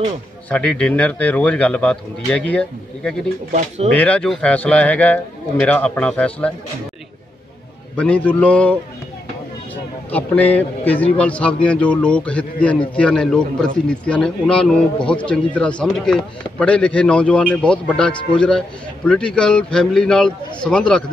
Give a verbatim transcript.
ਸਾਡੀ ਡਿਨਰ ਤੇ ਰੋਜ਼ ਗੱਲਬਾਤ ਹੁੰਦੀ ਹੈਗੀ ਹੈ, ਠੀਕ ਹੈ ਕਿ ਨਹੀਂ। ਮੇਰਾ ਜੋ ਫੈਸਲਾ ਹੈਗਾ ਉਹ ਮੇਰਾ ਆਪਣਾ ਫੈਸਲਾ ਹੈ। ਬਨੀ ਦੁੱਲੋ ਆਪਣੇ ਕੇਜਰੀਵਾਲ ਸਾਹਿਬ ਦੀਆਂ ਜੋ ਲੋਕ ਹਿੱਤ ਦੀਆਂ ਨੀਤੀਆਂ ਨੇ, ਲੋਕ ਪ੍ਰਤੀ ਨੀਤੀਆਂ ਨੇ, ਉਹਨਾਂ ਨੂੰ ਬਹੁਤ ਚੰਗੀ ਤਰ੍ਹਾਂ ਸਮਝ ਕੇ ਪੜ੍ਹੇ ਲਿਖੇ ਨੌਜਵਾਨ ਨੇ, ਬਹੁਤ ਵੱਡਾ ਐਕਸਪੋਜ਼ਰ ਹੈ, ਪੋਲੀਟੀਕਲ ਫੈਮਿਲੀ ਨਾਲ ਸੰਬੰਧ ਰੱਖਦੇ